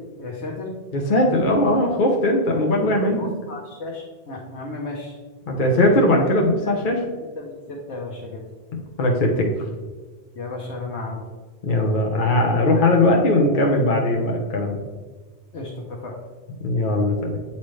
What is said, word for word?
يا ساتر. يا ساتر، اه اه خفت انت الموبايل وقع مني. بص على الشاشة آه، يا عم ماشي. انت يا ساتر وبعد كده تبص على الشاشه. انت اللي كسبت يا باشا كده. انا كسبتك. يا باشا نلعب. يلا هروح انا دلوقتي ونكمل بعدين بقى الكلام. قشطة اتفقنا. يلا سلام.